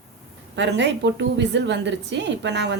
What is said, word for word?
பாருங்கள் இப்போ two whistle வந்துருச்சு. இப்போ நான் வந்து